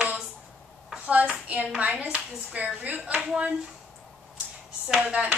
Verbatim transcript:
equals plus and minus the square root of one. So that